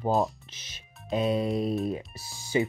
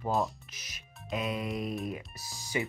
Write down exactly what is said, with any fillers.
watch a super